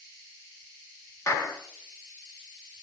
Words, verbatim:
(no speech)